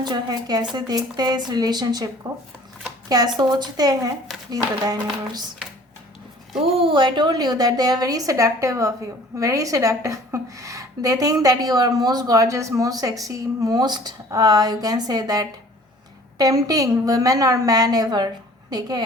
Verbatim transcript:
जो है कैसे देखते हैं इस रिलेशनशिप को, क्या सोचते हैं, प्लीज़ बताएं universe. Oh, I told you that they are very seductive of you, very seductive. They think that you are most gorgeous, most sexy, most uh, you can say that tempting women or man ever. ठीक है,